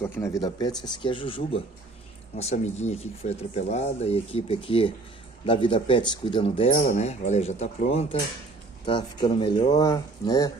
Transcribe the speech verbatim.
Estou aqui na Vida Pets, essa aqui é a Jujuba, nossa amiguinha aqui que foi atropelada, e a equipe aqui da Vida Pets cuidando dela, né? Olha, já tá pronta, tá ficando melhor, né?